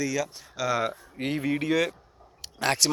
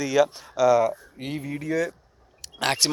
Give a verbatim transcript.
ചെയ്യുക. ഈ video maximum